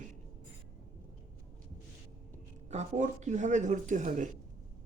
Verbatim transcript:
কাপড় কিভাবে ধরতে হবে।